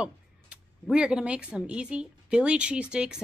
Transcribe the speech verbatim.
we are going to make some easy Philly cheesesteak